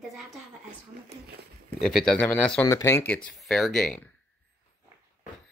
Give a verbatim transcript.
Does it have to have an S on the pink? If it doesn't have an S on the pink, it's fair game.